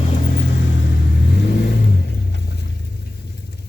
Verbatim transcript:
(no speech)